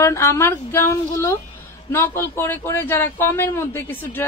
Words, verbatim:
কারণ আমার গাউনগুলো নকল করে করে যারা কমের মধ্যে কিছু